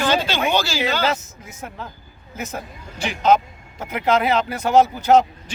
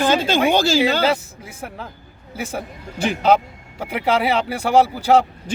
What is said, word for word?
तो हो गई ना। लिसन ना लिसन जी, आप पत्रकार हैं, आपने सवाल पूछा।